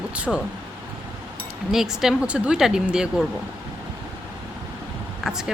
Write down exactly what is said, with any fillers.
বুঝছো? Next time হচ্ছে দুইটা ডিম দিয়ে করব। আজকে